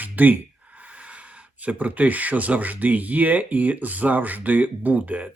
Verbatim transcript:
завжди. Це про те, що завжди є і завжди буде.